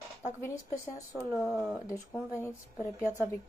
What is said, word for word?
Dacă veniți pe sensul, deci cum veniți spre Piața Victoriei,